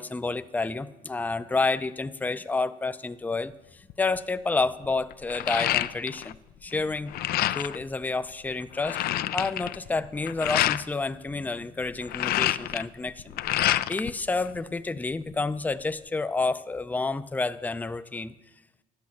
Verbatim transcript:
symbolic value. Uh, dried, eaten fresh, or pressed into oil, they are a staple of both uh, diet and tradition. Sharing food is a way of sharing trust. I have noticed that meals are often slow and communal, encouraging conversations and connection. Tea served repeatedly becomes a gesture of uh, warmth rather than a routine.